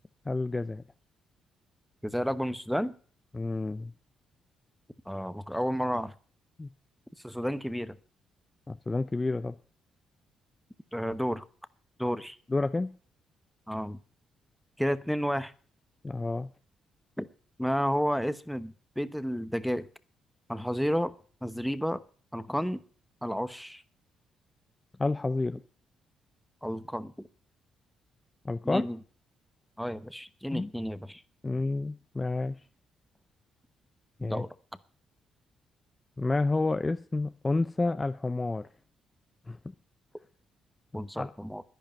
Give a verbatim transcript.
الجزائر. الجزائر أكبر من السودان؟ امم آه ممكن أول مرة أعرف. بس السودان كبيرة. السودان كبيرة طبعا. آه دور دوري. دورك انت. آه كده اتنين واحد. اه. ما هو اسم بيت الدجاج؟ الحظيرة، الزريبة، القن، العش. الحظيرة. القن. القان. اتنين. اه يا باشا، اتنين اتنين يا باشا. امم ماشي. ماشي. دورك. ما هو اسم أنثى الحمار؟ ونص ع- الحمار.